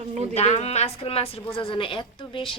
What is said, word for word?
দাম আজকাল মাছের বোঝা যায় না, এত বেশি